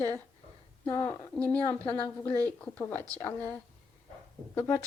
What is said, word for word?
No, nie miałam w planach w ogóle jej kupować, ale zobaczymy.